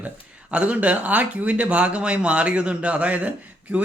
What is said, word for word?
അതുകൊണ്ട് ആ ക്യൂവിൻ്റെ ഭാഗമായി മാറിയതുണ്ട്. അതായത് ക്യൂ